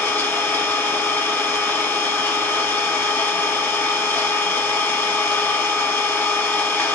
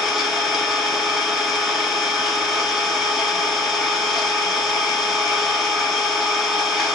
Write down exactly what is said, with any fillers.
(no speech)